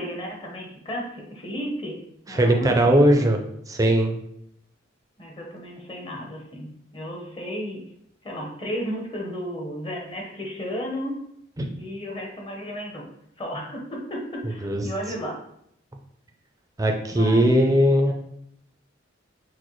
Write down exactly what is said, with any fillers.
né? Também que canta, Felipe? Felipe Araújo, sim. Mas eu também não sei nada, assim. Eu sei, sei lá, três músicas do Zé Neto Cristiano e o resto é Marília Mendonça, só. Justo. E olha lá. Aqui...